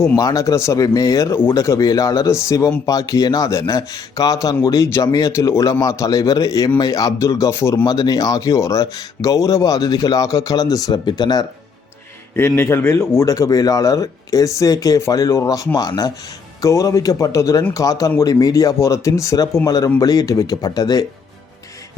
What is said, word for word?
மாநகர சபை மேயர் ஊடகவியலாளர் சிவம் பாக்கியநாதன், காத்தான்குடி ஜமியத்துல் உலமா தலைவர் எம் ஐ அப்துல் கஃபூர் மதனி ஆகியோர் கௌரவ அதிதிகளாக கலந்து சிறப்பித்தனர். இந்நிகழ்வில் ஊடகவியலாளர் S A K ஃபலிலுர் Rahman கௌரவிக்கப்பட்டதுடன் Kattankudy media போரத்தின் சிறப்பு மலரும் வெளியிட்டு வைக்கப்பட்டது.